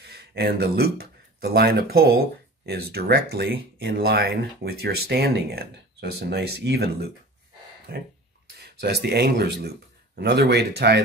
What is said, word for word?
And the loop, the line of pull, is directly in line with your standing end. So it's a nice even loop. Okay? So that's the angler's loop. Another way to tie